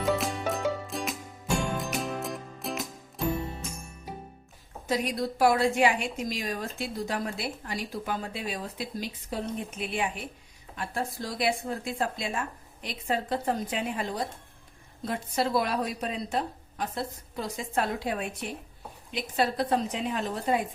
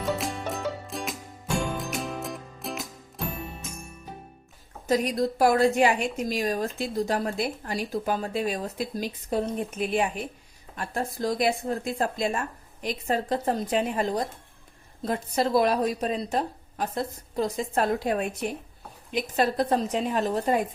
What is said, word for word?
तर ही दूध पावडर जी आहे ती मी व्यवस्थित दुधामध्ये आणि तुपामध्ये व्यवस्थित मिक्स करून घेतलेली आहे। आता स्लो गॅसवरतीच आपल्याला एकसारखं चमच्याने हलवत घटसर गोळा होईपर्यंत असंच प्रोसेस चालू ठेवायची। एकसारखं चमच्याने हलवत राहायचं।